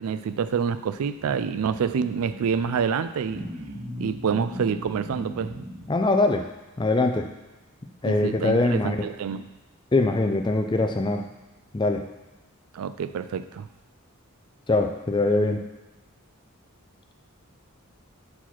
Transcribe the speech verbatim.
necesito hacer unas cositas y no sé si me escribes más adelante y, y podemos seguir conversando, pues. Ah, no, dale, adelante. Eh, Sí, que está te den, interesante el imagino. tema. Sí, imagino, yo tengo que ir a cenar. Dale, Ok, perfecto. chao, que te vaya bien.